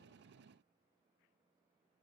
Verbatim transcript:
(no speech)